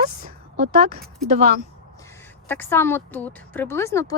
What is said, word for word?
Раз, отак, два. Так само тут приблизно по